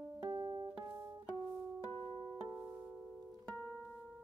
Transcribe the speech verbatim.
(no speech)